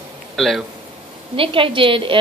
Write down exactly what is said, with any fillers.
Hello. Nick, I did